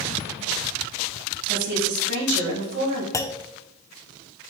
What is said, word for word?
Because he is a stranger in the forest.